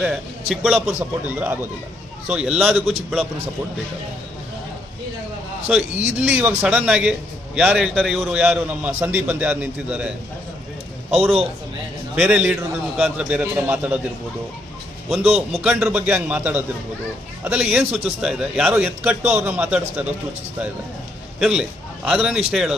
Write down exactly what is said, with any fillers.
Chikkaballapur support ಇಲ್ಲದ್ರೆ ಆಗೋದಿಲ್ಲ. So ಎಲ್ಲದಕ್ಕೂ ಚಿಕ್ಕಬಳ್ಳಾಪುರ ಸಪೋರ್ಟ್ ಬೇಕಾಗುತ್ತೆ. ಸೊ ಇಲ್ಲಿ ಇವಾಗ ಸಡನ್ನಾಗಿ ಯಾರು ಹೇಳ್ತಾರೆ, ಇವರು ಯಾರು ನಮ್ಮ ಸಂದೀಪ್ ಅಂತ ಯಾರು ನಿಂತಿದ್ದಾರೆ, ಅವರು ಬೇರೆ ಲೀಡರ್ಗಳ ಮುಖಾಂತರ ಬೇರೆ ಥರ ಮಾತಾಡೋದಿರ್ಬೋದು, ಒಂದು ಮುಖಂಡರ ಬಗ್ಗೆ ಹಂಗೆ ಮಾತಾಡೋದಿರ್ಬೋದು, ಅದೆಲ್ಲ ಏನು ಸೂಚಿಸ್ತಾ ಇದೆ? ಯಾರೋ ಎತ್ಕಟ್ಟು ಅವ್ರನ್ನ ಮಾತಾಡಿಸ್ತಾ ಇರೋ ಸೂಚಿಸ್ತಾ ಇದೆ. ಇರಲಿ, ಆದ್ರೂ ಇಷ್ಟೇ ಹೇಳೋದು,